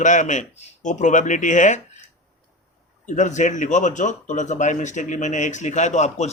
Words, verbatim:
रहा है हमें, वो प्रोबेबिलिटी है, इधर z लिखो बच्चों, थोड़ा सा बाय मिस्टेकली मैंने x लिखा है तो आपको